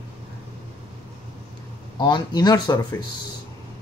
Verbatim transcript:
on inner surface.